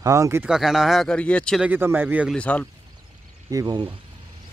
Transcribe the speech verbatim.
हाँ, अंकित का कहना है अगर ये अच्छी लगी तो मैं भी अगले साल ये बोऊंगा।